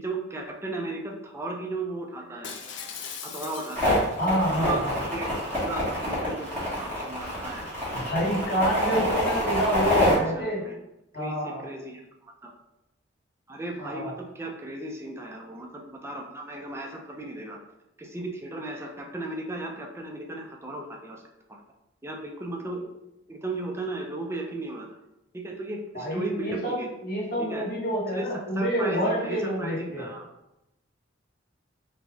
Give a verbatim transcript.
जब captain America Thor की जो वो उठाता है, हथौड़ा उठाता है, भाई क्रेजी है मतलब, अरे भाई मतलब क्या क्रेजी सीन था यार वो, मतलब बता रहा हूँ ना मैं, एकदम ऐसा कभी नहीं देखा किसी भी थिएटर में ऐसा। कैप्टन अमेरिका यार, कैप्टन अमेरिका ने हथौड़ा उठा दिया उसके थॉर का यार, बिल्कुल मतलब एकदम जो होता है ना, लोगों को यकीन नहीं हो रहा था। ठीक है, तो ये स्टोरी बिल्डअप हो गई, ये सब मूवी जो होते हैं ना, पूरे वर्ल्ड के सरप्राइजिंग था।